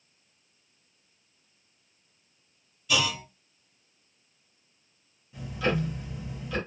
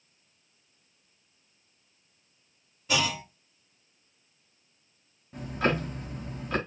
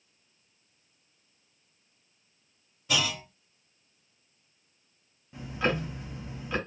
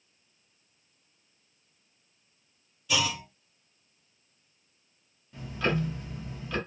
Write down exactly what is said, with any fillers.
(no speech)